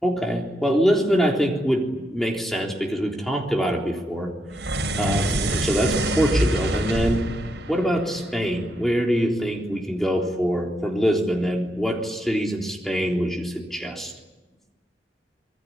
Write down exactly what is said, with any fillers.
Okay. Well, Lisbon, I think, would make sense because we've talked about it before. Uh, so that's Portugal. And then what about Spain? Where do you think we can go for from Lisbon? Then what cities in Spain would you suggest?